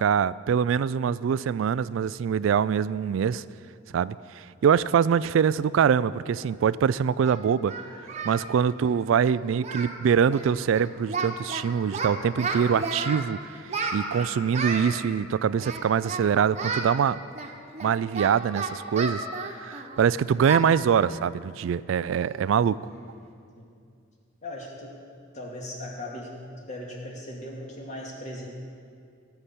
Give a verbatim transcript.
ficar pelo menos umas duas semanas, mas assim, o ideal mesmo um mês, sabe? E eu acho que faz uma diferença do caramba, porque assim, pode parecer uma coisa boba, mas quando tu vai meio que liberando o teu cérebro de tanto estímulo, de estar o tempo inteiro ativo e consumindo isso, e tua cabeça fica mais acelerada, quando tu dá uma, uma aliviada nessas coisas, parece que tu ganha mais horas, sabe, no dia. É, é, é maluco. Eu acho que tu talvez acabe, tu deve te perceber um pouquinho mais presente